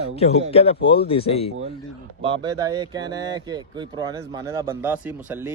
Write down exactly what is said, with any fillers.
ਕਿ ਹੁੱਕੇ ਤੇ ਫੋਲ ਦੀ ਸਹੀ ਬਾਬੇ ਦਾ ਇਹ ਕਹਿਣਾ ਹੈ ਕਿ ਕੋਈ ਪੁਰਾਣੇ ਜ਼ਮਾਨੇ ਦਾ ਬੰਦਾ ਸੀ ਮੁਸੱਲੀ